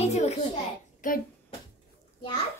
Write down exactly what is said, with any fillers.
Go. Yeah?